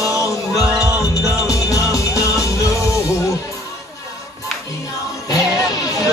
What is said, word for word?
no, no, no, no, no.